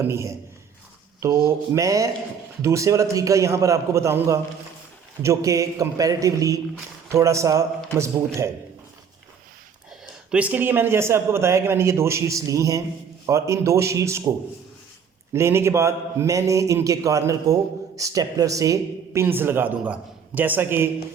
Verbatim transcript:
कमी है। तो मैं दूसरे वाला तरीका यहाँ पर आपको बताऊँगा जो कि कंपैरेटिवली थोड़ा सा मज़बूत है। तो इसके लिए मैंने जैसे आपको बताया कि मैंने ये दो शीट्स ली हैं और इन दो शीट्स को लेने के बाद मैंने इनके कॉर्नर को स्टेपलर से पिन्स लगा दूंगा, जैसा कि